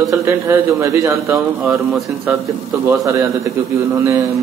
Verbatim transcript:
consultant है जो मैं भी जानता हूँ और मोहसिन साहब तो बहुत सारे जानते थे क्योंकि उन्होंने